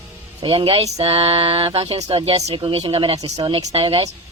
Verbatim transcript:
So yan guys, uh, function to adjust recognition camera access. So next tayo guys.